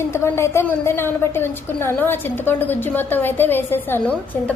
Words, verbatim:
చింతపండు అయితే ముందే నానబెట్టి ఉంచుకున్నాను. ఆ చింతపండు గుజ్జు మొత్తం అయితే వేసేసాను. చింత